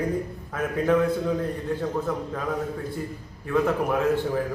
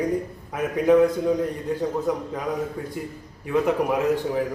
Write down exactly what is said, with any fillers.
ఆయన పిన్న వయసులోనే ఈ దేశం కోసం ప్రాణాలు అర్పించి యువతకు మార్గదర్శకమైనరు.